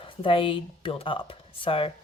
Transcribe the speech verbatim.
they build up. So